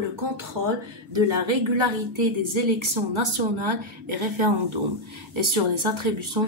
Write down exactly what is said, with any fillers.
le contrôle de la régularité des élections nationales et référendums et sur les attributions